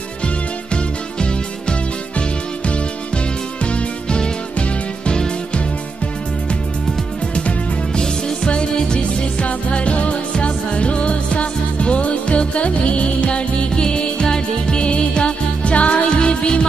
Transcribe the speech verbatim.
भरोसा भरोसा वो तो कभी न डिगेगा डिगेगा चाहे बीमार